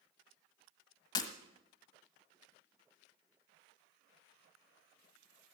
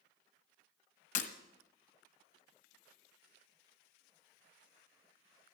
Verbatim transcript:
(no speech)